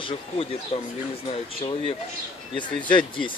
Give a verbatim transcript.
Ходит там, я не знаю, человек, если взять десять,